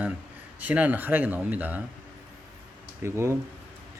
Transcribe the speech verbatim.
신화는 하락이 나옵니다. 그리고